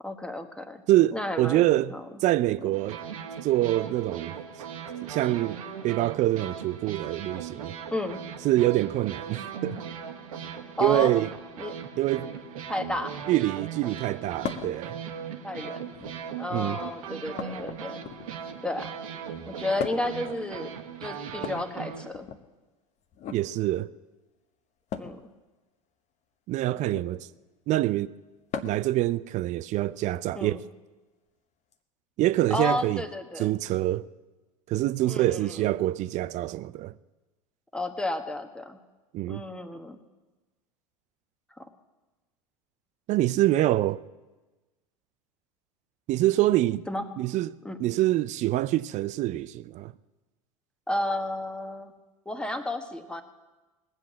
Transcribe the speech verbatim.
OK OK，是我觉得在美国做那种像背包客这种徒步的旅行，嗯，是有点困难的，因为、哦、因为太大，距离距离太大，对，太远，哦、嗯，对对对对对，对啊，我觉得应该就是就必须要开车，也是，嗯，那要看你有没有，那你们来这边可能也需要驾照，嗯、也也可能现在可以租车。哦，对对对，可是租车也是需要国际驾照什么的。嗯、哦，对啊，对啊，对啊。嗯嗯。好。那你是没有？你是说你什么？你是、嗯、你是喜欢去城市旅行吗？呃，我好像都喜欢。